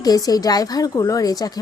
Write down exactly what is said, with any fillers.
সেই ড্রাইভারগুলো রেজাকে